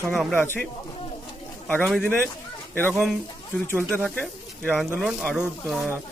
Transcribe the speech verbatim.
সঙ্গে আমরা আছি। আগামী দিনে এরকম যদি চলতে থাকে এই আন্দোলন আরো